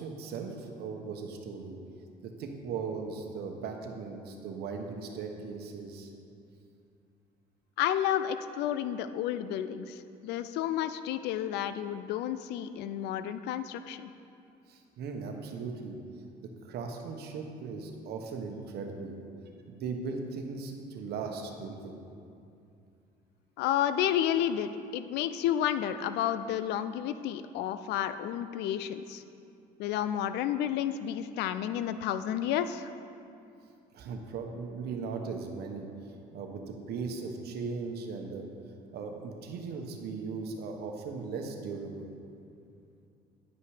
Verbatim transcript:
itself uh, was a story. The thick walls, the battlements, the winding staircases. I love exploring the old buildings. There's so much detail that you don't see in modern construction. Mm, absolutely. The craftsmanship is often incredible. They build things to last, don't they? Uh, they really did. It makes you wonder about the longevity of our own creations. Will our modern buildings be standing in a thousand years? Probably not as many. Uh, with the pace of change and the uh, materials we use are often less durable.